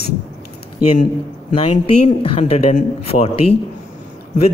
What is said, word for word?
In nineteen forty, with